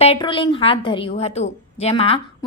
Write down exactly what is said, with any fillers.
patrolling હાથ ધર્યું હતું, જેમાં